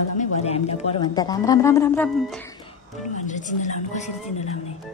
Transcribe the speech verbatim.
भने हामीलाई पऱ्यो भने त राम राम राम राम राम भनेर चिन्ह लाउनु कसरी चिन्ह लाउने